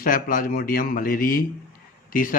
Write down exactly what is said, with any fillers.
दूसरा है प्लाज्मोडियम मलेरियाई, तीसरा